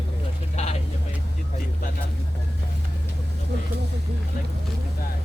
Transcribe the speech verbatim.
ได้อย่าไปยึดติดตอนนั้นอะไรก็ได้